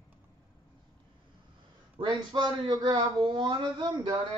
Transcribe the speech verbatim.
Rain's fun and you'll grab one of them. Done